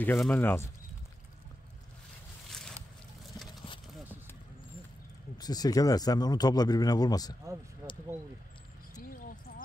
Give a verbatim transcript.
Silkelemen lazım. Siz silkelersen onu topla birbirine vurmasın. Abi suratı vuruyor.